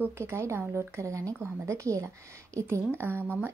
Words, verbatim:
book එකයි download කරගන්නේ කොහොමද කියලා. ඉතින් මම